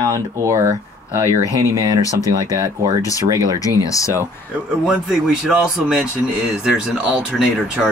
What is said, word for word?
around, or uh, you're a handyman or something like that, or just a regular genius. So one thing we should also mention is there's an alternator charge.